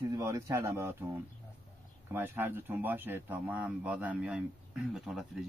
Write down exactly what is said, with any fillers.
چیزی وارد کردم براتون که ماش خرجتون باشه تا ما هم بازم میایم بهتون رسیدگی